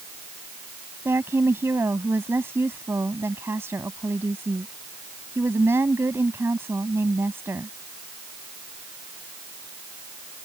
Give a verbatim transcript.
There came a hero who was less youthful than Castor or Polydeuces. He was a man good in counsel named Nestor.